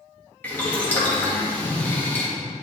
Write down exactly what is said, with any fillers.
(no speech)